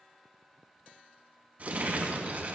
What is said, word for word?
(no speech)